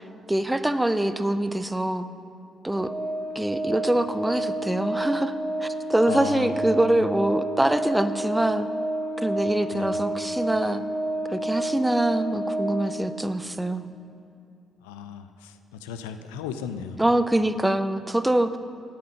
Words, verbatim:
이게 혈당 관리에 도움이 돼서 또 이렇게 이것저것 건강에 좋대요. 저는 사실 그거를 뭐 따르진 않지만 그런 얘기를 들어서 혹시나 그렇게 하시나 한번 궁금해서 여쭤봤어요. 아. 아 제가 잘 하고 있었네요. 아 그니까요. 저도